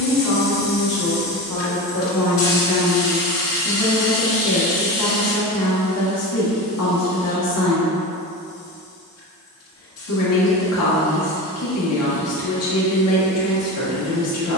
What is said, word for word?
Who remained at the colonies, keeping the office to which he had been lately transferred under Mister